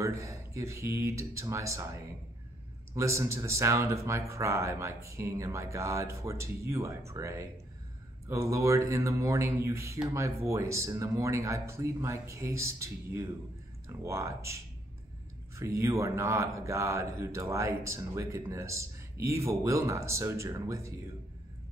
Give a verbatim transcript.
Lord, give heed to my sighing. Listen to the sound of my cry, my King and my God, for to you I pray. O Lord, in the morning you hear my voice. In the morning I plead my case to you and watch. For you are not a God who delights in wickedness. Evil will not sojourn with you.